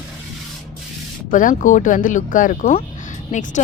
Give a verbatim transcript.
இப்போ தான் கோட் வந்து லுக்காக இருக்கும். நெக்ஸ்ட்